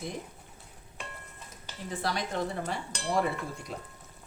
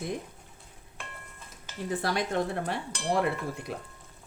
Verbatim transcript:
இந்த சமயத்தில் வந்து நம்ம மோர் எடுத்து ஊற்றிக்கலாம்.